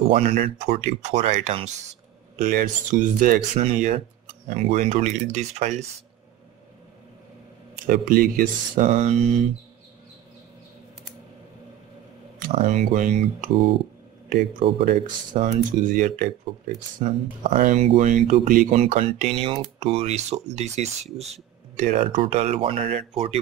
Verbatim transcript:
one hundred forty-four items. Let's choose the action here. I'm going to delete these files. Application, I'm going to take proper action. Choose here take proper action. I am going to click on continue to resolve these issues. There are total one hundred forty